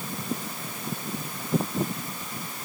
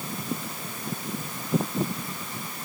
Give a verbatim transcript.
(no speech)